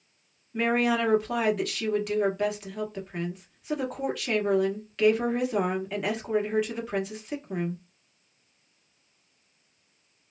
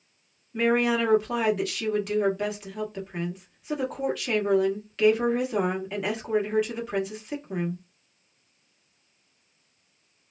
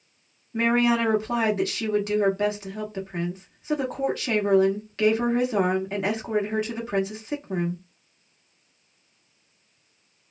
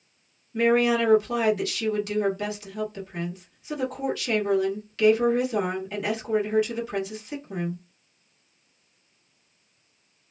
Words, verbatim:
Marianna replied that she would do her best to help the Prince, so the Court Chamberlain gave her his arm and escorted her to the Prince's sick room.